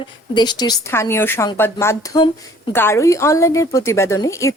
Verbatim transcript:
দেশটির স্থানীয় সংবাদ মাধ্যম গারোই অনলাইনের প্রতিবেদনে এ